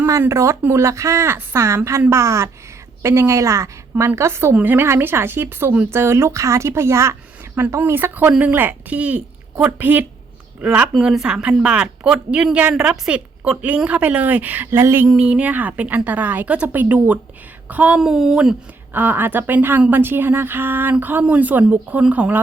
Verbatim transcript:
น้ำมันรถมูลค่า สามพัน บาทเป็นยังไงล่ะมันก็สุ่มใช่ไหมคะมิจฉาชีพสุ่มเจอลูกค้าที่พยะมันต้องมีสักคนนึงแหละที่กดผิดรับเงิน สามพัน บาทกดยืนยันรับสิทธิ์กดลิงก์เข้าไปเลยและลิงก์นี้เนี่ยค่ะเป็นอันตรายก็จะไปดูดข้อมูลเอ่ออาจจะเป็นทางบัญชีธนาคารข้อมูลส่วนบุคคลของเรา